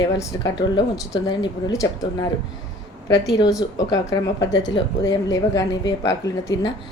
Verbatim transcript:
చేయవలసిన కంట్రోల్లో ఉంచుతుందని నిపుణులు చెబుతున్నారు. ప్రతిరోజు ఒక క్రమ పద్ధతిలో ఉదయం లేవగానే వేపాకులను తిన్న